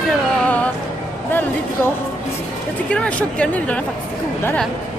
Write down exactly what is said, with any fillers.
Det var väldigt gott. Jag tycker de här tjockare nudlarna är faktiskt godare.